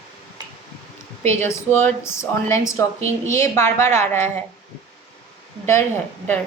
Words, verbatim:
Page of swords, online stalking, ये बार बार आ रहा है। डर है, डर।